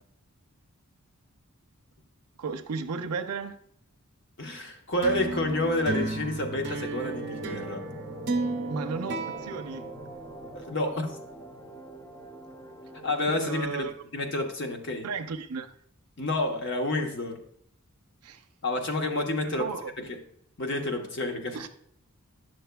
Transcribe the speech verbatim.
Co- Scusi, puoi ripetere? Qual è il cognome della regina Elisabetta seconda d'Inghilterra? Ma non ho opzioni. No. Ah, beh, adesso ti metto Eh, le, ti metto le opzioni, ok? Franklin. No, era Windsor. Ah, facciamo che mo ti metto le opzioni Pensavo... perché... Mo ti metto le opzioni perché...